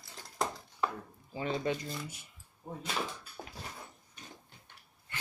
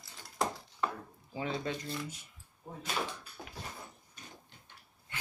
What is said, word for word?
one of the bedrooms.